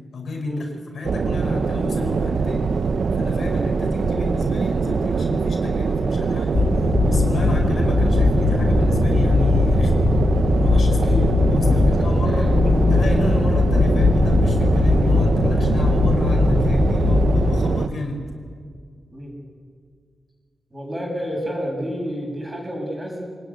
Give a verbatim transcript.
او جاي بيندخل في حياتك بناء على الكلام سنه وحاجتين، فانا فاهم ان النتيجه دي بالنسبه لي ما زلتش مفيش تجربه مش هتعلم، بس بناء على كلامك انا شايف ان دي حاجه بالنسبه لي يعني رخمه ما اقدرش استحملها. لو استحملتها مره هلاقي ان انا المره الثانيه فاهم بدبش في الكلام اللي هو انت مالكش دعوه بره عنك فاهمني، بخبط جامد. والله فعلا دي دي حاجه ودي أزمة